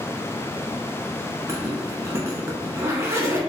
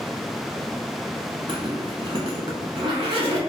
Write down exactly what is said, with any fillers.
(no speech)